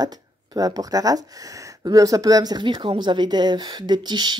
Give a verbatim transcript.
peu importe la race. Ça peut même servir quand vous avez des, des petits chiens.